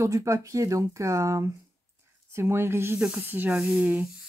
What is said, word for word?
sur du papier, donc euh, c'est moins rigide que si j'avais